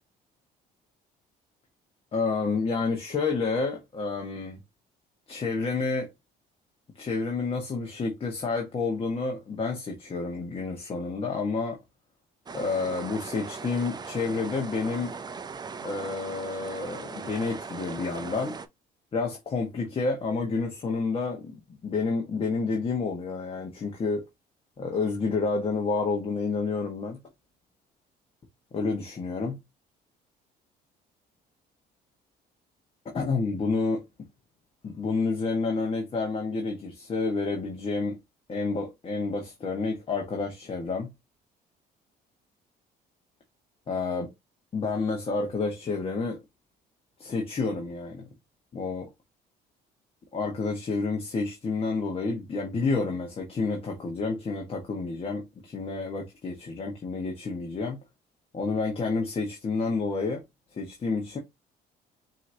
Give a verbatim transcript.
Am, yani şöyle, am, çevremi çevremin nasıl bir şekle sahip olduğunu ben seçiyorum günün sonunda ama e, bu seçtiğim çevrede benim e, beni etkiliyor bir yandan. Biraz komplike ama günün sonunda benim benim dediğim oluyor yani çünkü e, özgür iradenin var olduğuna inanıyorum ben. Öyle düşünüyorum. Bunu Bunun üzerinden örnek vermem gerekirse verebileceğim en ba- en basit örnek arkadaş çevrem. Ee, Ben mesela arkadaş çevremi seçiyorum yani. O arkadaş çevremi seçtiğimden dolayı ya biliyorum mesela kimle takılacağım, kimle takılmayacağım, kimle vakit geçireceğim, kimle geçirmeyeceğim. Onu ben kendim seçtiğimden dolayı seçtiğim için